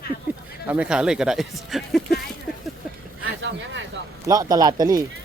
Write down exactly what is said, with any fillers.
เอาไม่ขาเลยก็ได้เลาะตลาดตะลี่